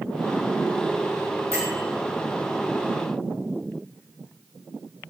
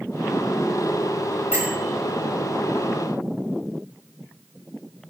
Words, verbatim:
(no speech)